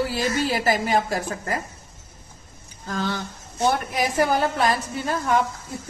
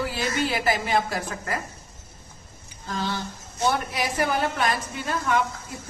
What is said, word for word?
तो ये भी ये टाइम में आप कर सकते हैं। और ऐसे वाला प्लांट्स भी ना आप